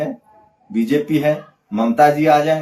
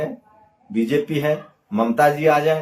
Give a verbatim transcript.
BJP है, ममता जी आ जाए।